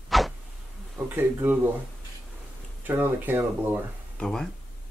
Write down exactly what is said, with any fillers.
Okay, Google, turn on the candle blower. The what?